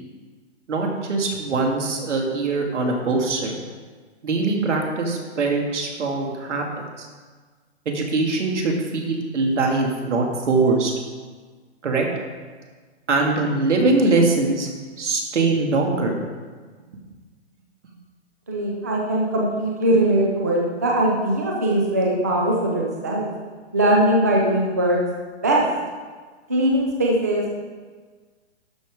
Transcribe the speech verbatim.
not just once a year on a poster. Daily practice builds strong habits. Education should feel alive, not forced, correct? And the living lessons stay longer. I can completely relate to it. The idea feels very powerful itself. Learning by doing works best. Cleaning spaces,